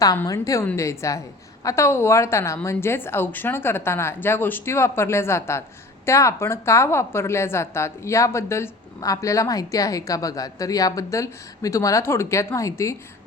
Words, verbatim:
तामण ठेवून द्यायचं आहे. आता ओवाळताना म्हणजेच औक्षण करताना ज्या गोष्टी वापरल्या जातात त्या आपण का वापरल्या जातात याबद्दल आपल्याला माहिती आहे का बघा. तर याबद्दल मी तुम्हाला थोडक्यात माहिती